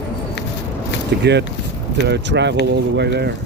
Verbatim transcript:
to get to travel all the way there.